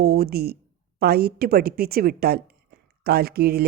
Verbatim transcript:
ഓതി പയറ്റ് പഠിപ്പിച്ച് വിട്ടാൽ കാൽക്കീഴിലെ